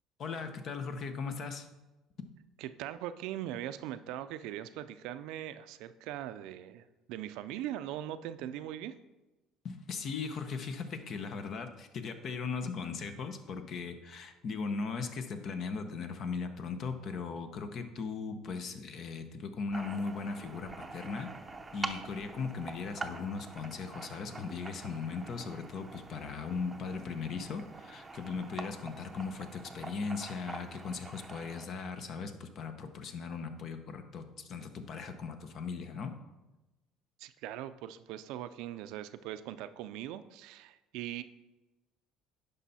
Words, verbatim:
Hola, ¿qué tal, Jorge? ¿Cómo estás? ¿Qué tal, Joaquín? Me habías comentado que querías platicarme acerca de, de mi familia. No, no te entendí muy bien. Sí, Jorge, fíjate que la verdad quería pedir unos consejos porque digo, no es que esté planeando tener familia pronto, pero creo que tú pues eh, te veo como una muy buena figura paterna y quería como que me dieras algunos consejos, ¿sabes? Cuando llegue ese momento, sobre todo pues para un padre primerizo, que pues me pudieras contar cómo fue tu experiencia, qué consejos podrías dar, ¿sabes? Pues para proporcionar un apoyo correcto tanto a tu pareja como a tu familia, ¿no? Sí, claro, por supuesto, Joaquín. Ya sabes que puedes contar conmigo. Y